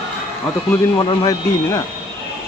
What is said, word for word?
আমার তো কোনোদিন মটন ভাই দিইনি না।